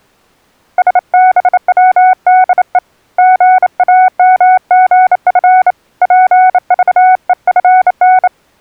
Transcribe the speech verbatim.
(no speech)